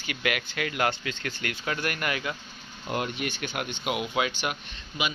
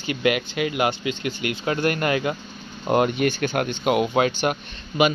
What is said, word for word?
इसकी back side last पे इसके स्लीव्स का डिज़ाइन आएगा और ये इसके साथ इसका ऑफ वाइट सा बन